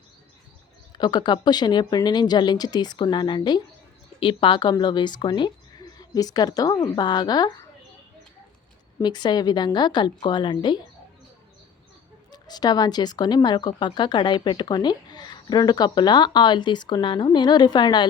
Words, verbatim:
ఒక కప్పు శనగపిండిని జల్లించి తీసుకున్నానండి. ఈ పాకంలో వేసుకొని విస్కర్తో బాగా మిక్స్ అయ్యే విధంగా కలుపుకోవాలండి. స్టవ్ ఆన్ చేసుకొని మరొక పక్క కడాయి పెట్టుకొని రెండు కప్పుల ఆయిల్ తీసుకున్నాను. నేను రిఫైండ్ ఆయిల్